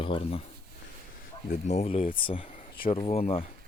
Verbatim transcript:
Гарно відновлюється. Червона